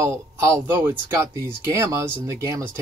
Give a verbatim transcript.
although it's got these gammas and the gammas take